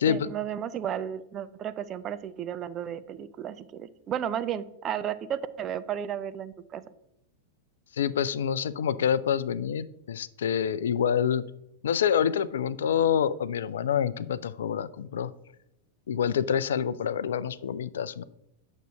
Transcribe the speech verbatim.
Sí, pues, nos vemos igual en otra ocasión para seguir hablando de películas si quieres. Bueno, más bien, al ratito te veo para ir a verla en tu casa. sí, pues no sé cómo que hora puedas venir. Este, igual, no sé, ahorita le pregunto a mi hermano en qué plataforma la compró. Igual te traes algo para verla, unas palomitas, ¿no?